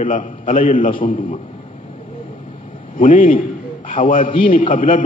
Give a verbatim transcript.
ala yella sonduma hunayni hawadini qabila